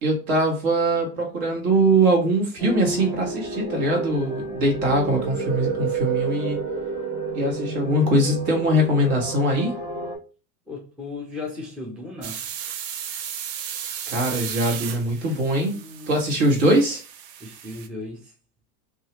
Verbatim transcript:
eu tava procurando algum filme assim pra assistir, tá ligado? Deitar, colocar um filme, um filminho e, e assistir alguma coisa. Tem alguma recomendação aí? Pô, tu já assistiu Duna? Cara, já Duna é muito bom, hein? Tu assistiu os dois? Assisti os dois.